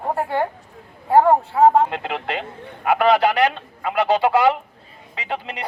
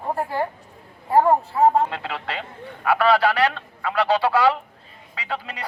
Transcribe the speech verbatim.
থেকে এবং সারা বাংলার বিরুদ্ধে। আপনারা জানেন আমরা গতকাল বিদ্যুৎ